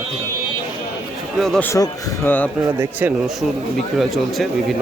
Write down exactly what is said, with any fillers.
সুপ্রিয় দর্শক, আপনারা দেখছেন রসুন বিক্রয় চলছে বিভিন্ন